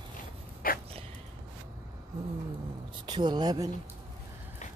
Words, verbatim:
Ooh, it's two eleven.